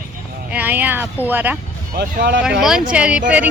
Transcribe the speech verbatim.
અહીંયા ફુવારા પણ બંધ છે, રિપેરિંગ